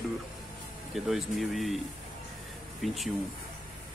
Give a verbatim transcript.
de dois mil e vinte e um.